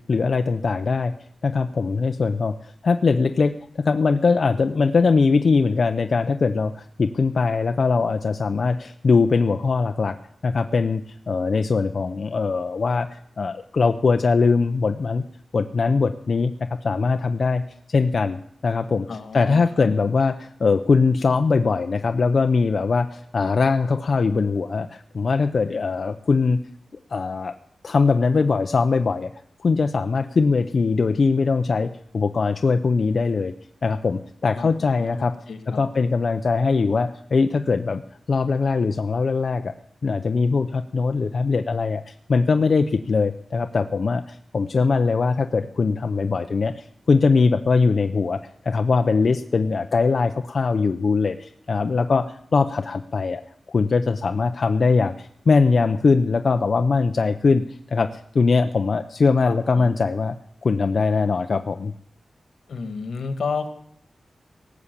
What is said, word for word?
หรืออะไรต่างๆได้นะครับผมในส่วนของแท็บเล็ตเล็กๆนะครับมันก็อาจจะมันก็จะมีวิธีเหมือนกันในการถ้าเกิดเราหยิบขึ้นไปแล้วก็เราอาจจะสามารถดูเป็นหัวข้อหลักๆนะครับเป็นเอ่อในส่วนของเอ่อว่าเอ่อเรากลัวจะลืมบทนั้นบทนั้นบทนี้นะครับสามารถทำได้เช่นกันนะครับผมอ๋อแต่ถ้าเกิดแบบว่าเอ่อคุณซ้อมบ่อยๆนะครับแล้วก็มีแบบว่าอ่าร่างคร่าวๆอยู่บนหัวผมว่าถ้าเกิดเอ่อคุณอ่าทำแบบนั้นบ่อยๆซ้อมบ่อยๆอะคุณจะสามารถขึ้นเวทีโดยที่ไม่ต้องใช้อุปกรณ์ช่วยพวกนี้ได้เลยนะครับผมแต่เข้าใจนะครับโอเคคแล้วก็รับเป็นกำลังใจให้อยู่ว่าเฮ้ยถ้าเกิดแบบรอบแรกๆหรือสองรอบแรกๆอะคุณอาจจะมีพวกช็อตโน้ตหรือแท็บเล็ตอะไรอะมันก็ไม่ได้ผิดเลยนะครับแต่ผมอะผมเชื่อมั่นเลยว่าถ้าเกิดคุณทำบ่อยๆตรงเนี้ยคุณจะมีแบบว่าอยู่ในหัวนะครับว่าเป็นลิสต์เป็นอ่าไกด์ไลน์คร่าวๆอยู่ bullet นะครับแล้วก็รอบถัดๆไปอะคุณก็จะสามารถทำได้อย่างแม่นยำขึ้นแล้วก็แบบว่ามั่นใจขึ้นนะครับตรงเนี้ยผมอะเชื่อมั่นแล้วก็มั่นใจว่าคุณทำได้แน่นอนครับผมอืมก็